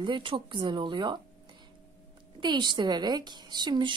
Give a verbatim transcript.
Çok güzel oluyor. Değiştirerek şimdi